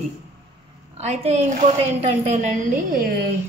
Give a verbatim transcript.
అయితే ఇంకోటి ఏంటంటేనండి